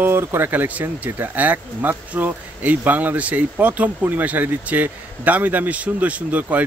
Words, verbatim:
করা কালেকশন, যেটা একমাত্র এই বাংলাদেশে এই প্রথম পূর্ণিমা শাড়ি দিচ্ছে দামি দামি সুন্দর সুন্দর কোয়ালিটি